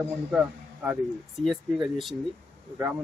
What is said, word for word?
ముందుగా అది సిఎస్పిగా చేసింది గ్రామం